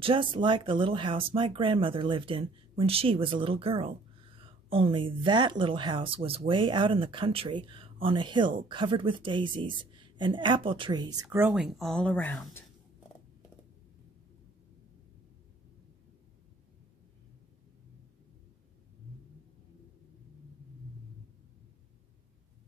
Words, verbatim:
just like the little house my grandmother lived in when she was a little girl. Only that little house was way out in the country on a hill covered with daisies and apple trees growing all around.